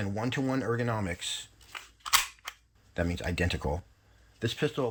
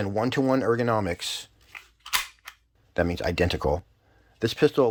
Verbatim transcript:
and one-to-one ergonomics, that means identical. This pistol